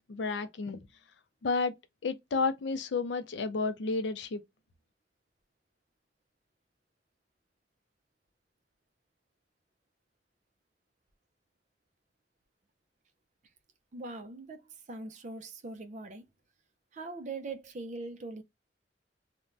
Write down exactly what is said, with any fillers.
bragging, but it taught me so much about leadership. Wow, that sounds so, so rewarding. How did it feel to leave?